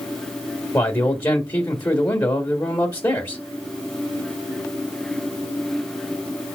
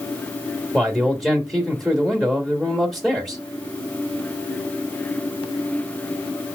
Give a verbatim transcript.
Why, the old gent peeping through the window of the room upstairs.